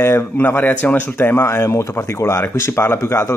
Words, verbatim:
una variazione sul tema molto particolare. Qui si parla più che altro